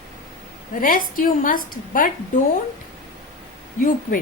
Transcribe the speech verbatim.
Rest you must, but don't you quit.